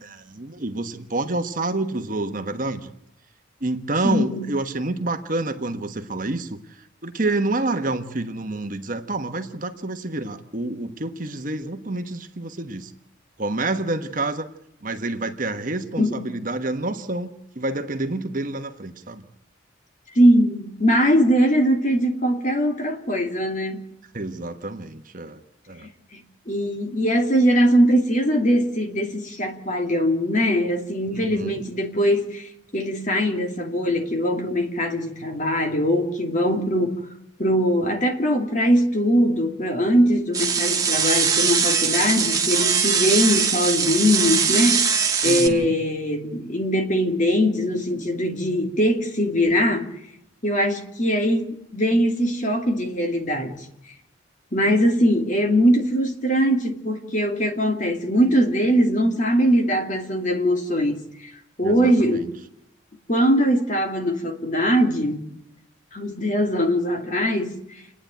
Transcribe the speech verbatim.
E você pode alçar outros voos, na verdade. Então, eu achei muito bacana quando você fala isso, porque não é largar um filho no mundo e dizer, toma, vai estudar que você vai se virar. O, o que eu quis dizer é exatamente isso que você disse. Começa dentro de casa, mas ele vai ter a responsabilidade, a noção que vai depender muito dele lá na frente, sabe? Sim, mais dele do que de qualquer outra coisa, né? Exatamente. É, é. E, e essa geração precisa desse, desse chacoalhão, né? Assim, infelizmente, Uhum. depois que eles saem dessa bolha, que vão para o mercado de trabalho ou que vão pro, pro, até para estudo, pra, antes do mercado de trabalho, para uma faculdade, que eles se veem sozinhos, né? Uhum. É, independentes no sentido de ter que se virar, eu acho que aí vem esse choque de realidade. Mas, assim, é muito frustrante, porque o que acontece? Muitos deles não sabem lidar com essas emoções. Hoje, Exatamente. quando eu estava na faculdade, há uns dez anos atrás,